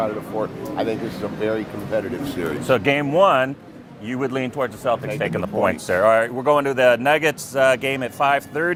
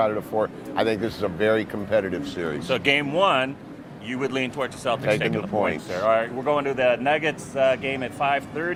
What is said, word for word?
Before, I think this is a very competitive series. So game one, you would lean towards the Celtics taking, taking the, the points. points there. All right, we're going to the Nuggets uh, game at five thirty.